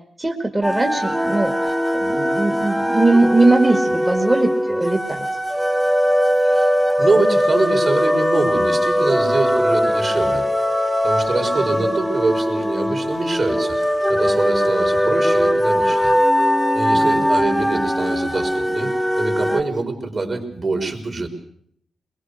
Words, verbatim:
тех, которые раньше, ну, не, не могли себе позволить летать. Новые технологии со временем могут действительно сделать полеты дешевле, потому что расходы на топливо и обслуживание обычно уменьшаются, когда самолет становится проще и экономичнее. И если авиабилеты становятся доступнее, авиакомпании могут предлагать больше бюджетов.